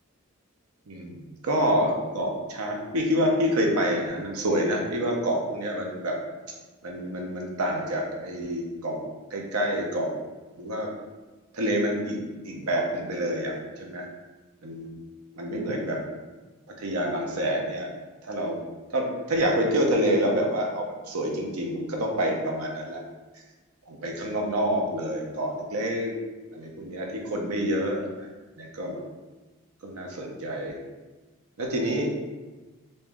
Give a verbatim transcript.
อืมก็เกาะช้างพี่คิดว่าพี่เคยไปนะมันสวยนะพี่ว่าเกาะพวกเนี้ยมันแบบมันมันมันต่างจากไอ้เกาะใกล้ๆเกาะหรือว่าทะเลมันอีกอีกแบบหนึ่งไปเลยอ่ะใช่ไหมมันมันไม่เหมือนแบบพัทยาบางแสนเนี่ยถ้าเราถ้าถ้าอยากไปเที่ยวทะเลแล้วแบบว่าเอาแบบสวยจริงๆก็ต้องไปประมาณนั้นแหละออกไปข้างนอกๆเลยเกาะเล็กๆอะไรพวกเนี้ยที่คนไม่เยอะเนี่ยก็ก็น่าสนใจ แล้วทีนี้